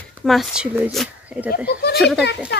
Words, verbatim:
মাছ ছিল ওই যে এটাতে ছোট থাকতে।